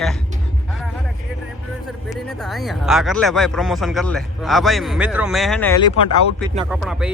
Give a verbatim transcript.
આ કર લે ભાઈ, પ્રમોશન કર લે. હા ભાઈ મિત્રો, મેં હે ને એલિફન્ટ આઉટફિટ ના કપડા પહેરી